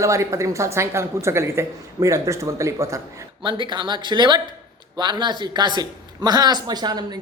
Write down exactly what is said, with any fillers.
తెల్లవారి పది నిమిషాలు సాయంకాలం కూర్చోగలిగితే మీరు అదృష్టవంతులైపోతారు. మంది కామాక్షి లేవట్, వారణాసి, కాశీ మహాశ్మశానం నుంచి